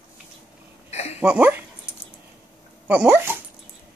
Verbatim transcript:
Want more? Want more?